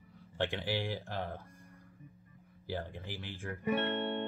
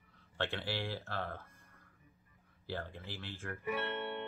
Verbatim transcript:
like an A, uh, yeah, like an A major.